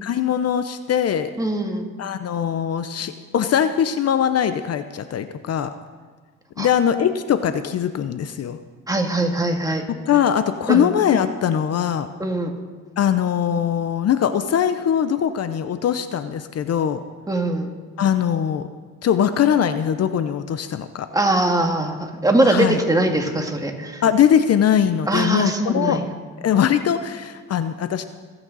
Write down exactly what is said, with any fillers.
買い物をしうて、ん。あの、しお財布しまわないで帰っちゃったりとか、で、あの、あ、駅とかで気づくんですよ。はいはいはいはい。とか、あとこのうん。前あったのは、うん。あの、なんかお財布をどこかに落としたんですけど、うん。あの、ちょ、わからないんですよ、どこに落としたのか。ああ、まだ出てきてはい。ないですか、それ。あ、出てきてないので、ああ、もうそそうなんや。の、え、割と、あの、私